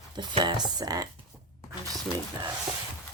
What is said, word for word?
the first set. I'll just move that.